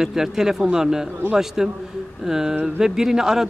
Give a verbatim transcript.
Telefonlarına ulaştım e, ve birini aradım.